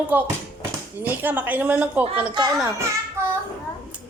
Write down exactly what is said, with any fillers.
Coke. Si Nika, makainom na ng Coke. Nagkaon na.